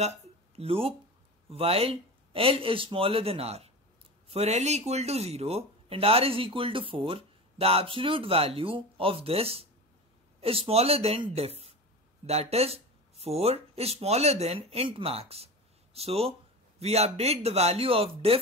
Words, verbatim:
the loop while L is smaller than R. For L equal to zero and R is equal to four, the absolute value of this is smaller than diff. That is, four is smaller than int max. So we update the value of diff